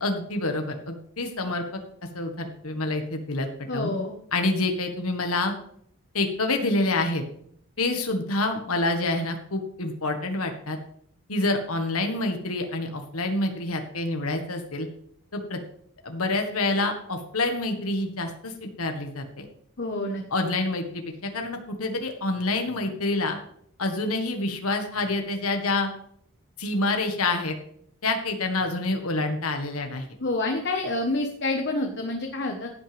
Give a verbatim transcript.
अगदी बरोबर. अगदी समर्पक असं उदाहरण तुम्ही मला इथे दिलत पटवून हो. आणि जे काही तुम्ही मला टेक अवे दिलेले आहेत, ते सुद्धा मला जे आहे ना खूप इम्पोर्टंट वाटतात, की जर ऑनलाईन मैत्री आणि ऑफलाईन मैत्री ह्यात काही निवडायचं असेल, तर प्रत बऱ्याच वेळेला ऑफलाईन मैत्री ही जास्त स्वीकारली जाते, हो, नक्की. ऑनलाईन मैत्रीपेक्षा. कारण कुठेतरी ऑनलाईन मैत्रीला अजूनही विश्वासार्हतेच्या ज्या सीमारेषा आहेत, त्या काही त्यांना अजूनही ओलांडता आलेल्या नाहीत. हो आणि काही अ, मिसगाईड पण होतं. म्हणजे काय होतं